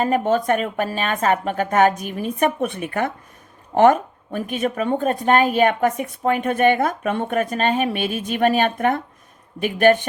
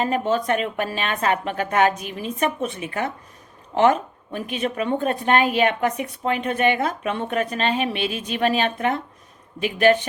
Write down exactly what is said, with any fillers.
ने बहुत सारे उपन्यास, आत्मकथा, जीवनी सब कुछ लिखा और उनकी जो प्रमुख रचना है ये आपका सिक्स पॉइंट हो जाएगा। प्रमुख रचना है मेरी जीवन यात्रा, दिग्दर्शन